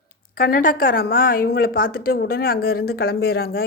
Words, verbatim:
கன்னடக்காரம்மா இவங்கள பார்த்துட்டு உடனே அங்கேருந்து கிளம்பிடுறாங்க.